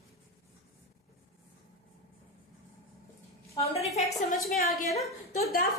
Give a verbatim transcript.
Founder effect समझ में आ गया ना। तो द